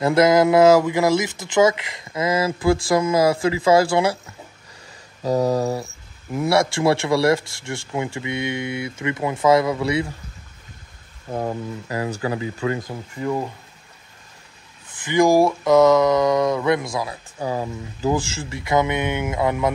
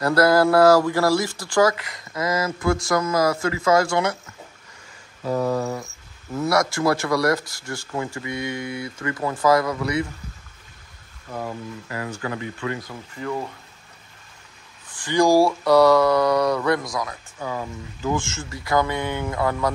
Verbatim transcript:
And then uh, we're gonna lift the truck and put some uh, thirty-fives on it. Uh, not too much of a lift, just going to be three point five, I believe. Um, and it's gonna be putting some fuel fuel uh, rims on it. Um, those should be coming on Monday.